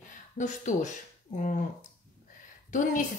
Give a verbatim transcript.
Ну что ж, тон месяц